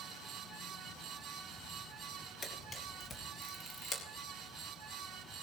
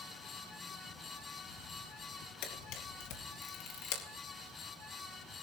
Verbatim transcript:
(no speech)